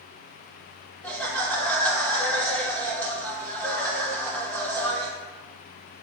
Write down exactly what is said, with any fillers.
(no speech)